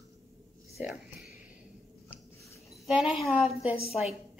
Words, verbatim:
So then I have this like